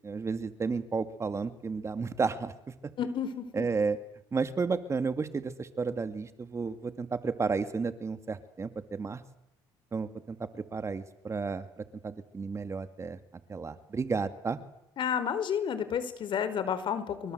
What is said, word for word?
Eu, às vezes, até me empolgo falando, porque me dá muita raiva. Eh, mas foi bacana, eu gostei dessa história da lista, eu vou vou tentar preparar isso, eu ainda tenho um certo tempo até março, então eu vou tentar preparar isso para pra tentar definir melhor até até lá. Obrigado, tá? Ah, imagina, depois se quiser desabafar um pouco